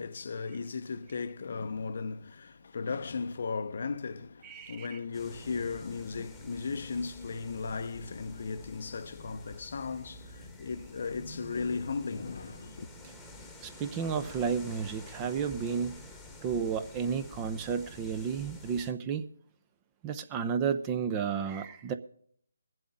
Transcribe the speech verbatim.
It's uh, easy to take uh, modern production for granted when you hear music musicians playing live and creating such a complex sounds. It uh, it's really humbling. Speaking of live music, have you been to any concert really recently? That's another thing uh, that